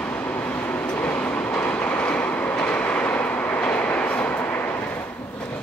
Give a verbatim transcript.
(no speech)